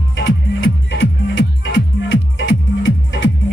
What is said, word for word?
(no speech)